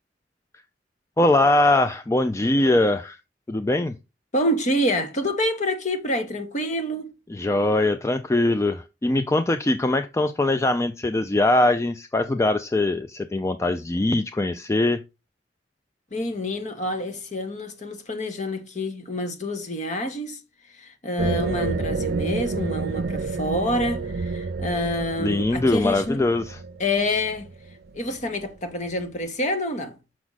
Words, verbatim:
Olá, bom dia, tudo bem? Bom dia, tudo bem por aqui, por aí, tranquilo? Joia, tranquilo. E me conta aqui, como é que estão os planejamentos aí das viagens? Quais lugares você você tem vontade de ir, de conhecer? Menino, olha, esse ano nós estamos planejando aqui umas duas viagens, ah, uma no Brasil mesmo, uma, uma para fora. Ah, aqui Lindo, a gente não- maravilhoso. é. E você também tá, tá planejando por esse ano ou não?